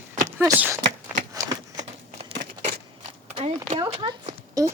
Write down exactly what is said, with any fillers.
Hast du eine Blau hat? Ich.